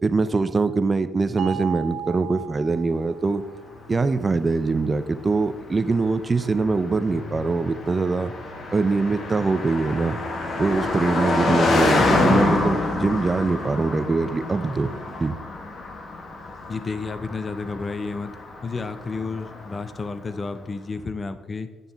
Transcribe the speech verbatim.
फिर मैं सोचता हूँ कि मैं इतने समय से मेहनत कर रहा हूँ, कोई फ़ायदा नहीं हो रहा, तो क्या ही फ़ायदा है जिम जाके? तो लेकिन वो चीज़ से ना मैं उभर नहीं पा रहा हूँ, अब इतना ज़्यादा अनियमितता हो गई है ना, तो उस प्रेरणा की भी वजह से कि मैं मतलब जिम जा नहीं पा रहा हूँ रेगुलरली अब तो। जी। जी देखिए, आप इतना ज़्यादा घबराइए मत। मुझे आखिरी और लास्ट सवाल का जवाब दीजिए, फिर मैं आपके